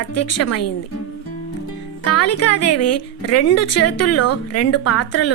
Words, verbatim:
ప్రత్యక్షమైంది. కాళికాదేవి రెండు చేతుల్లో రెండు పాత్రలు